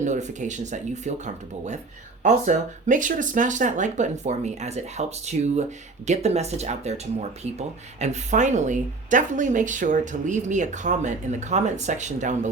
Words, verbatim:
notifications that you feel comfortable with. Also, make sure to smash that like button for me, as it helps to get the message out there to more people. And finally, definitely make sure to leave me a comment in the comment section down below.